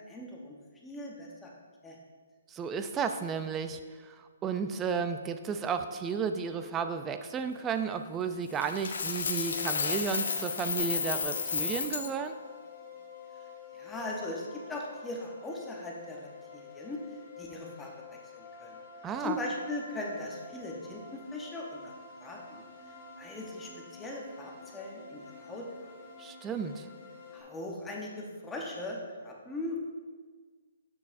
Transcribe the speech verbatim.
Veränderung viel besser erkennt. So ist das nämlich. Und, ähm, gibt es auch Tiere, die ihre Farbe wechseln können, obwohl sie gar nicht wie die Chamäleons zur Familie der Reptilien gehören? Ja, also es gibt auch Tiere außerhalb der Reptilien, die ihre Farbe wechseln können. Zum Ah, Beispiel können das viele Tintenfische und auch Krabben, weil sie spezielle Farbzellen in ihrer Haut haben. stimmt. Auch einige Frösche, Krabben